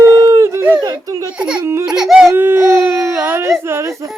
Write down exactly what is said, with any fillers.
눈에 달동 같은 눈물을. 알았어 알았어.